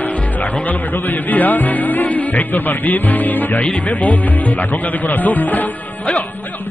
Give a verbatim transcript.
La conga lo mejor de hoy en día. Héctor Martín, Yair y Memo. La conga de corazón. ¡Ahí va!